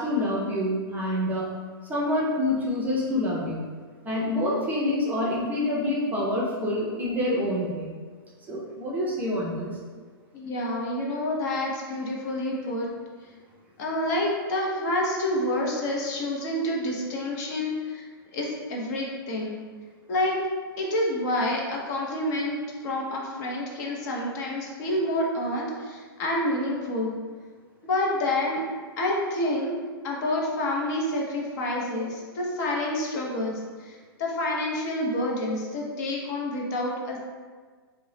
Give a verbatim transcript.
to love you and uh, someone who chooses to love you. And both feelings are incredibly powerful in their own way. So, what do you say on this? Yeah, you know, that's beautifully put. Uh, like the has to versus choosing to distinction is everything. Like it is why a compliment from a friend can sometimes feel more earned and meaningful. But then I think about family sacrifices, the silent struggles, the financial burdens they take on without us